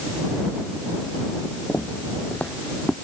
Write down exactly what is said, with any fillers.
(no speech)